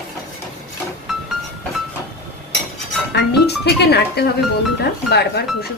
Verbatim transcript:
আর নিচ থেকে নাড়তে হবে বন্ধুরা, বারবার ঘষে